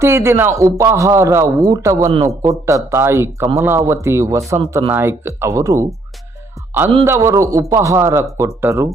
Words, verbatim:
ಪ್ರತಿದಿನ ಉಪಹಾರ ಊಟವನ್ನು ಕೊಟ್ಟ ತಾಯಿ ಕಮಲಾವತಿ ವಸಂತ ನಾಯ್ಕ್ ಅವರು ಅಂದವರು ಉಪಹಾರ ಕೊಟ್ಟರು.